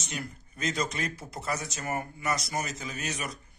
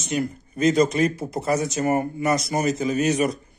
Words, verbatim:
U videoklipu pokazat ćemo naš novi televizor